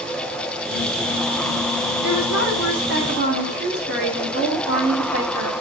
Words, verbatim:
There is not a word specified on its true story in the Old Barney Cipher.